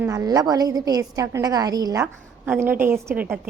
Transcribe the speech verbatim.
നല്ലപോലെ ഇത് പേസ്റ്റ് ആക്കേണ്ട കാര്യമില്ല, അതിൻ്റെ ടേസ്റ്റ് കിട്ടത്തില്ല.